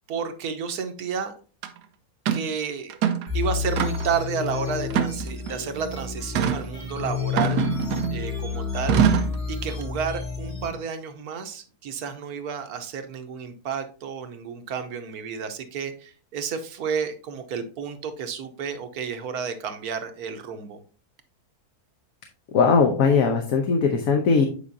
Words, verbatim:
porque yo sentía que iba a ser muy tarde a la hora de, transi- de hacer la transición al mundo laboral eh, como tal, y que jugar un par de años más quizás no iba a hacer ningún impacto o ningún cambio en mi vida. Así que ese fue como que el punto que supe, ok, es hora de cambiar el rumbo. Wow, vaya, bastante interesante.